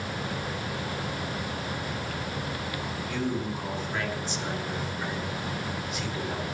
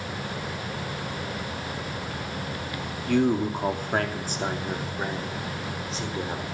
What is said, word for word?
You who call Frankenstein your friend seem to know